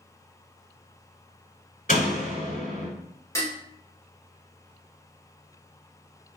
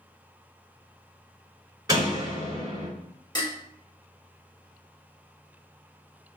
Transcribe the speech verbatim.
(no speech)